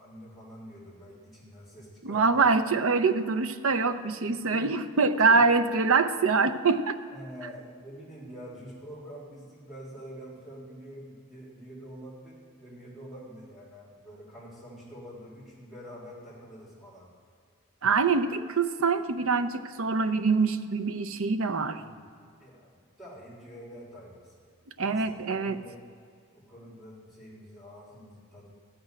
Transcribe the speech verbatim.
anne falan diyordum. Belki içinden ses çıkarır diye. Vallahi hiç öyle bir duruşu da yok, bir şey söyleyeyim mi? Gayet relax yani. He, ne bileyim ya çocuk program bitsin ben sana ne yapacağımı biliyorum diye, diye de olabilir demiyor da olabilir yani hani böyle kanıksamış da olabilir. Üçümüz beraber takılırız falan. Aynen, bir de kız sanki birazcık zorla verilmiş gibi bir şeyi de var. Ya cahil cüheler tayfası ya. Biz Evet, evet. genelde o konuda şeyimizi ağzımızın tadını